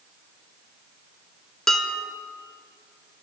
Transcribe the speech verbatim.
(no speech)